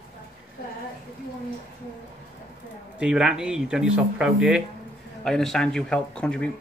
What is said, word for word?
David Anthony, you've done yourself proud there. I understand you helped contribute